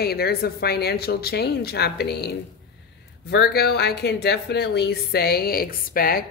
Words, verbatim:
Hey, there's a financial change happening. Virgo, I can definitely say expect